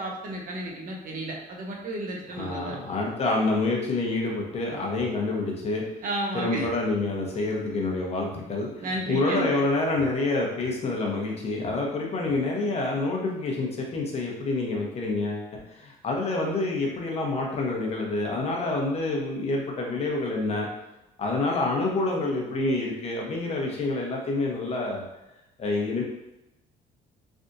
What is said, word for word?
Option இருக்கான்னு எனக்கு இன்னும் தெரியல. அது மட்டும் ஆ இருந்துச்சுன்னா நல்லதான் இருக்கும். அடுத்து அந்த முயற்சியில ஈடுபட்டு, அதையும் கண்டுபிடிச்சு, ஆமாங்க. திறம்பட நீங்க அத செய்யறதுக்கு என்னுடைய வாழ்த்துக்கள். நன்றிங்க. உங்களோட இவ்வளோ நேரம் நெறைய பேசினதுல மகிழ்ச்சி. அதாவது குறிப்பா நீங்க நெறைய நோட்டிஃபிகேஷன் செட்டிங்ஸ எப்படி நீங்க வைக்கிறீங்க? அதுல வந்து எப்படியெல்லாம் மாற்றங்கள் நிகழுது? அதனால வந்து ஏற்பட்ட விளைவுகள் என்ன? அதனால அனுகூலங்கள் எப்படி இருக்கு? அப்படிங்கிற விஷயங்கள் எல்லாத்தையுமே நல்லா அ இரு